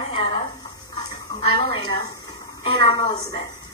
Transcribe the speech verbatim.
Hannah. I'm Elena. And I'm Elizabeth.